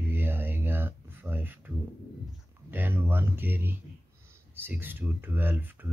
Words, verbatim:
ये आएगा five to ten one carry, six to twelve